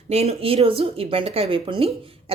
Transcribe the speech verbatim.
నేను ఈరోజు ఈ బెండకాయ వేపుడిని